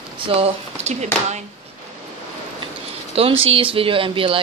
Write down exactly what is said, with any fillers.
So keep it in mind. Don't see this video and be like,